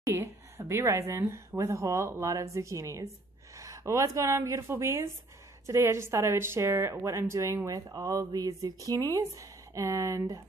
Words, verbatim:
Bee Rising with a whole lot of zucchinis. What's going on, beautiful bees? Today I just thought I would share what I'm doing with all these zucchinis and